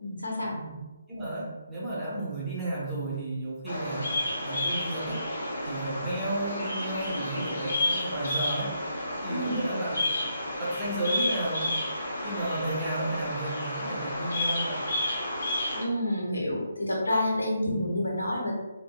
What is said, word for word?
Ừm, sao, sao? Nhưng mà ấy, nếu mà đã một người đi làm rồi thì nhiều khi là cái công việc ấy, thì phải mail, email gì đấy để để trong ngoài giờ ấy, thì không biết là bạn đặt ranh giới như nào khi mà về nhà vẫn phải làm việc mà vẫn phải bật email vậy? Ừm, hiểu. Thì thật ra đây thì như mình nói, mình